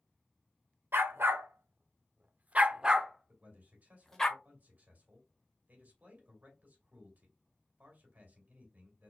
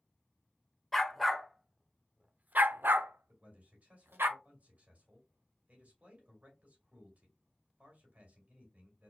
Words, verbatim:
But whether successful or unsuccessful, they displayed a reckless cruelty, far surpassing anything that